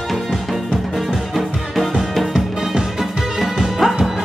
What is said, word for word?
(no speech)